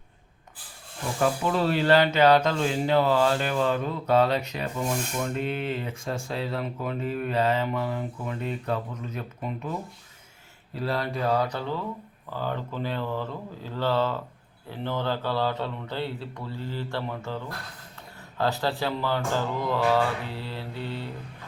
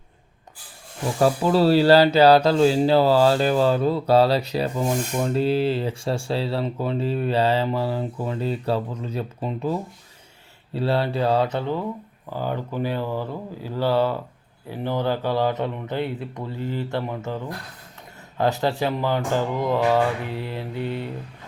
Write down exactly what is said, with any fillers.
ఒకప్పుడు ఇలాంటి ఆటలు ఎన్నో ఆడేవారు. కాలక్షేపం అనుకోండి, ఎక్సర్సైజ్ అనుకోండి, వ్యాయామం అనుకోండి, కబుర్లు చెప్పుకుంటూ ఇలాంటి ఆటలు ఆడుకునేవారు. ఇలా ఎన్నో రకాల ఆటలు ఉంటాయి. ఇది పులి జీతం అంటారు, అష్టచెమ్మ అంటారు, అది ఏంది